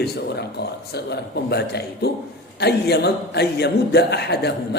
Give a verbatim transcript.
seorang qari, seorang pembaca itu ayyamuda ahadahuma